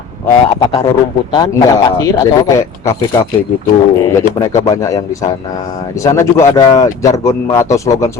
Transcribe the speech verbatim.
uh, apakah rerumputan, padang pasir atau jadi apa? Kayak kafe-kafe gitu. Okay. Jadi mereka banyak yang di sana. Di sana juga ada jargon atau slogan